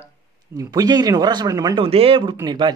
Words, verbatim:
నీ పొయ్యి ఎగిరి నువ్వు వరసపడిన మంట ఉందే ఉడుకున్నాయి బాగా